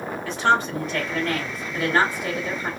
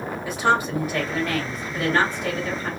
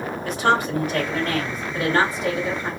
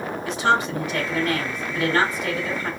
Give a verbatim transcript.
Miz Thompson had taken their names, but had not stated their